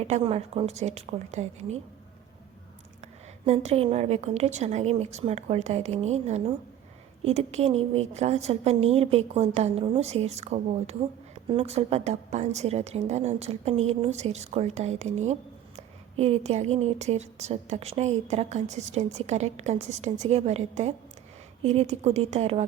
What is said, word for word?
ಲೈಟಾಗಿ ಮಾಡ್ಕೊಂಡು ಸೇರಿಸ್ಕೊಳ್ತಾ ಇದ್ದೀನಿ. ನಂತರ ಏನು ಮಾಡಬೇಕು ಅಂದರೆ ಚೆನ್ನಾಗಿ ಮಿಕ್ಸ್ ಮಾಡ್ಕೊಳ್ತಾ ಇದ್ದೀನಿ ನಾನು. ಇದಕ್ಕೆ ನೀವೀಗ ಸ್ವಲ್ಪ ನೀರು ಬೇಕು ಅಂತ ಅಂದ್ರೂ ಸೇರಿಸ್ಕೋಬೋದು. ನನಗೆ ಸ್ವಲ್ಪ ದಪ್ಪ ಅನಿಸಿರೋದ್ರಿಂದ ನಾನು ಸ್ವಲ್ಪ ನೀರನ್ನು ಸೇರಿಸ್ಕೊಳ್ತಾ ಇದ್ದೀನಿ. ಈ ರೀತಿಯಾಗಿ ನೀರು ಸೇರಿಸಿದ ತಕ್ಷಣ ಈ ಥರ ಕನ್ಸಿಸ್ಟೆನ್ಸಿ ಕರೆಕ್ಟ್ ಕನ್ಸಿಸ್ಟೆನ್ಸಿಗೆ ಬರುತ್ತೆ. ಈ ರೀತಿ ಕುದೀತಾ ಇರುವಾಗ